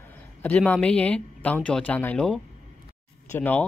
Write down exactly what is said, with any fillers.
အပြစ်မမေးရင်တောင်းကြော်ကြနိုင်လို့ကျွန်တော်